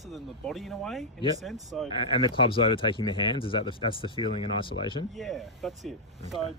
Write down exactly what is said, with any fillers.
than the body in a way, in yep. a sense. So and the club's overtaking the hands. Is that the, that's the feeling in isolation? Yeah, that's it. Okay. So